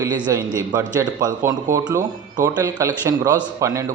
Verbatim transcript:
Release అయింది. Budget పదకొండు కోట్లు, టోటల్ కలెక్షన్ గ్రాస్ పన్నెండు